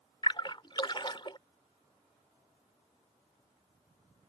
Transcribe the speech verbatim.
(no speech)